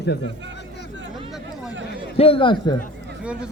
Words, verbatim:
Tez açtı.